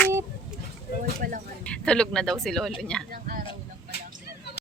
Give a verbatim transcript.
Tulog na daw si lolo niya. Ilang araw lang pala.